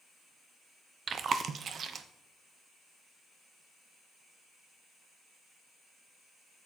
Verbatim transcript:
(no speech)